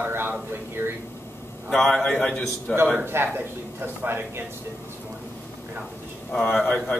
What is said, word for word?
out of Lake Erie. No, um, I, I just... Uh, Governor Taft actually testified against it this morning in opposition. Uh, I, I